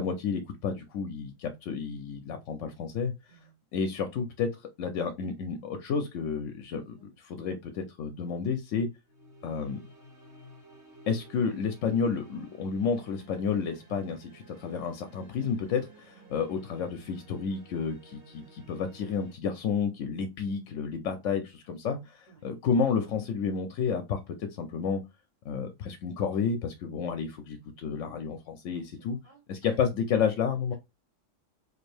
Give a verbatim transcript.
La moitié, il écoute pas, du coup, il capte il apprend pas le français et surtout peut-être la der une une autre chose que je faudrait peut-être demander, c'est, hem, est-ce que l'espagnol, on lui montre l'espagnol, l'Espagne, ainsi de suite, à travers un certain prisme peut-être, heu, au travers de faits historiques, heu, qui qui qui peuvent attirer un petit garçon, qui est l'épique, le les batailles, des choses comme ça. Heu, comment le français lui est montré, à part peut-être simplement, heu, presque une corvée parce que bon, allez, il faut que j'écoute, heu, la radio en français et c'est tout. Est-ce qu'il y a pas ce décalage-là à un moment?